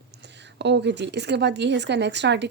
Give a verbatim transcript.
okay जी, इसके बाद ये है इसका नेक्स्ट आर्टिकल